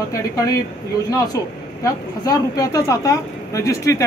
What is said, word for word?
त्या ठिकाणी योजना असो त्या हजार रुपयातच आता रजिस्ट्री